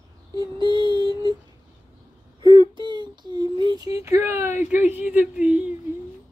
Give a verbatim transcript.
And then her pinky makes it dry because she's a baby.